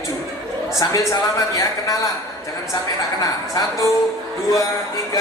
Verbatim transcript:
Sambil salaman ya, kenalan, jangan sampai tak kenal. Satu, dua, tiga.